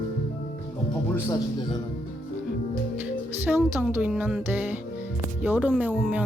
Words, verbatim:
버블 싸준대잖아. 수영장도 있는데 여름에 오면